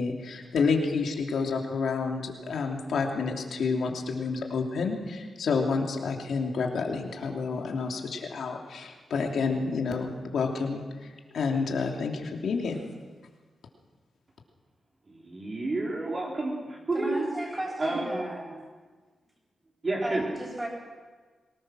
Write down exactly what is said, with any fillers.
The link usually goes up around um, five minutes to once the rooms are open. So once I can grab that link, I will, and I'll switch it out. But again, you know, welcome, and uh, thank you for being here. You're welcome. Can I ask you a question? Um, yeah, um, sure. Just for